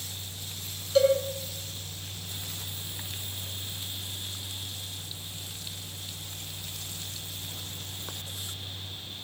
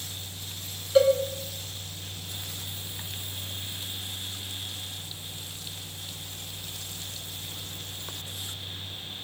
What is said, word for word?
(no speech)